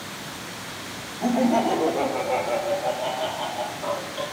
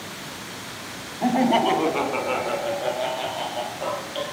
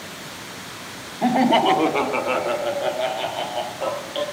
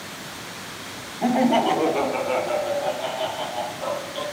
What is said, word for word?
(no speech)